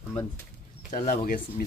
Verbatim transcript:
한번 잘라보겠습니다.